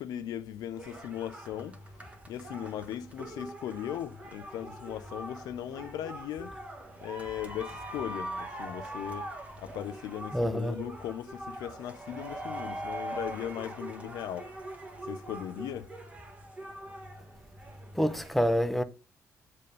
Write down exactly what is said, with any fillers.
escolheria viver nessa simulação. E assim, uma vez que você escolheu entrar nessa simulação, você não lembraria é, dessa escolha. Assim, você apareceria nesse uhum. mundo como se você tivesse nascido nesse mundo. Você não lembraria mais do mundo real. Você escolheria? Putz, cara, eu